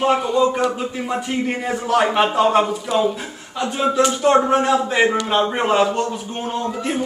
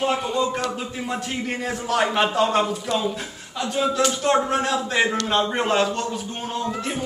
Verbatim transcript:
I woke up, looked in my T V, and there's a light, and I thought I was gone. I jumped up, started running out of the bedroom, and I realized what was going on. But then